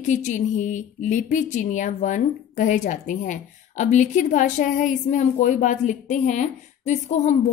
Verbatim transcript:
की चिन्ही लिपि चिन्ह वन कहे जाते हैं। अब लिखित भाषा है, इसमें हम कोई बात लिखते हैं तो इसको हम